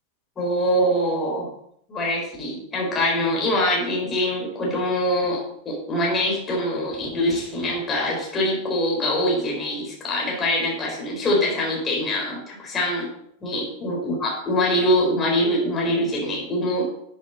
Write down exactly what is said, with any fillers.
おー、素晴らしい。なんかあの、今は全然子供を産まない人もいるし、なんか一人っ子が多いじゃないですか。だからなんかその翔太さんみたいな、たくさんね、うま生まれる、生まれる、生まれるじゃない、産む